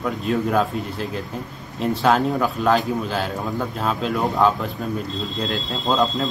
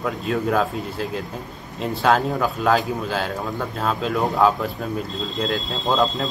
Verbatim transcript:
पर जियोग्राफी जिसे कहते हैं, इंसानी और अखलाकी मुजाहरे का मतलब जहाँ पे लोग आपस में मिलजुल के रहते हैं और अपने